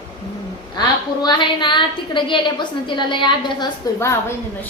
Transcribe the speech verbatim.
पूर्व आहे ना तिकडे गेल्यापासून तिला लय अभ्यास असतोय भावा बहिणीनं